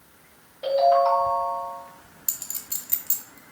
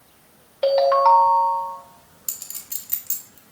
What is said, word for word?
(no speech)